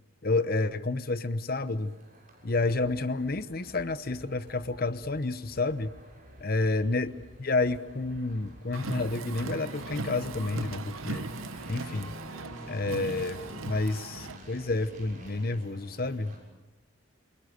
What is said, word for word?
Eu, é, como isso vai ser no sábado, e aí geralmente eu não, nem, nem saio na sexta para ficar focado só nisso, sabe? É, né, e aí com, com a namorada aqui nem vai dar pra eu ficar em casa também, né? Porque, enfim. É, mas, pois é, fico meio nervoso, sabe?